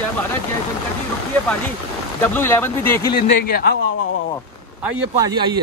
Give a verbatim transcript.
जय भारत जय शंकर जी। रुकिए पाजी, डब्ल्यू इलेवन भी देख ही लेंगे। आओ आओ आओ आओ आइए पाजी आइए।